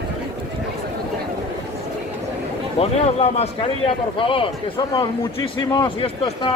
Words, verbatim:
Poneos la mascarilla, por favor, que somos muchísimos y esto está...